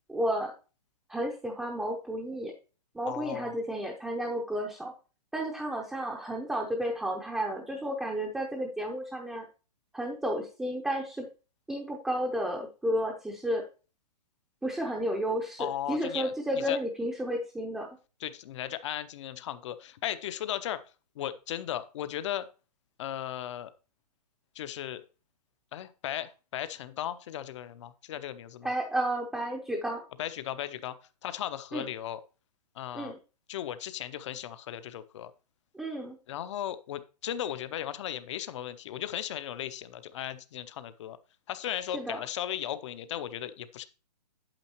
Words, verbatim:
我很喜欢毛不易，毛不易他之哦。前也参加过歌手，但是他好像很早就被淘汰了。就是我感觉在这个节目上面很走心，但是音不高的歌其实不是很有优势，即哦，就你使说这些歌是你你在平时会听的。对，你来这安安静静地唱歌。哎，对，说到这儿，我真的我觉得，呃，就是，哎，白白晨刚是叫这个人吗？是叫这个名字吗？白呃，白举纲。啊，白举纲，白举纲，他唱的《河嗯。流》，嗯，嗯。就我之前就很喜欢《河流》这首歌，嗯。然后我真的我觉得白举纲唱的也没什么问题，我就很喜欢这种类型的，就安安静静唱的歌。他虽然说改了是的。稍微摇滚一点，但我觉得也不是